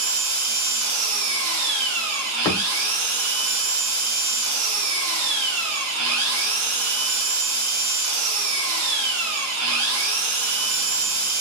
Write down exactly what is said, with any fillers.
(no speech)